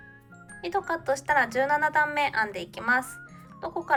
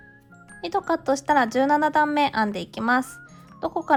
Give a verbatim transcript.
糸カットしたらじゅうななだんめ編んでいきます。どこか